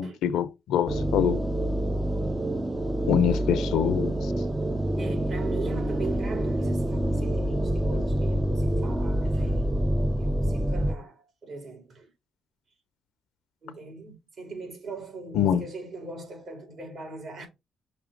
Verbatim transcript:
que, igual, igual você falou, une as pessoas. É, pra mim, ela também traduz, assim, você entende, tem coisas que eu não consigo falar, mas aí eu consigo cantar, por exemplo. Entende? Sentimentos profundos, Muito. que a gente não gosta tanto de verbalizar.